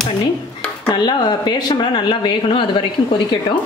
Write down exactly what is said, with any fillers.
பண்ணி நல்லா பேரிச்சம்பழம் நல்லா வேகணும், அது வரைக்கும் கொதிக்கட்டும்.